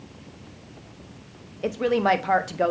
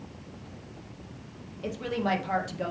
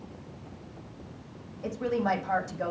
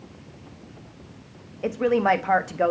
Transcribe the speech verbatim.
It's really my part to go